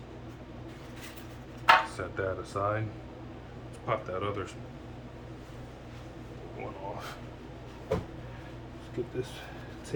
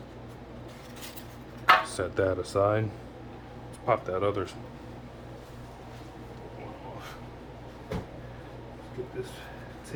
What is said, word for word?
Set that aside. Let's pop that other one off. Let's get this